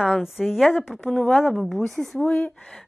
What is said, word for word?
Я запропонувала бабусі своїй,